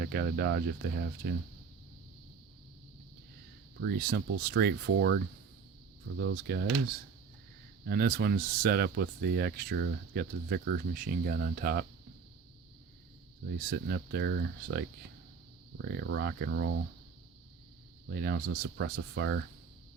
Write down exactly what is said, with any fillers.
Heck out of Dodge if they have to. Pretty simple, straightforward for those guys. And this one's set up with the extra, got the Vickers machine gun on top. So he's sitting up there, it's like ready to rock and roll. Lay down some suppressive fire.